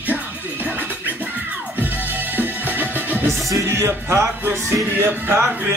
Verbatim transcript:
The city of Parkville, city of Parkville.